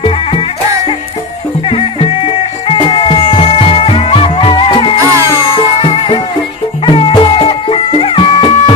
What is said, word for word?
(no speech)